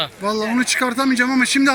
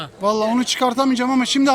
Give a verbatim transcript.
Vallahi onu çıkartamayacağım ama şimdi